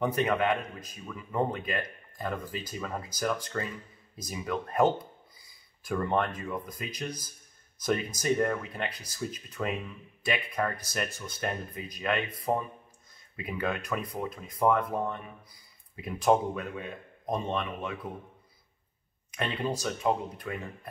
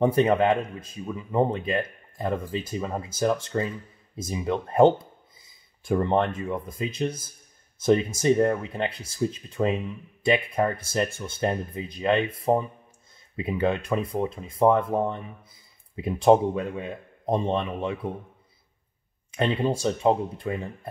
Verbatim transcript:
One thing I've added, which you wouldn't normally get out of a V T one hundred setup screen, is inbuilt help to remind you of the features. So you can see there we can actually switch between deck character sets or standard V G A font. We can go twenty-four twenty-five line. We can toggle whether we're online or local. And you can also toggle between a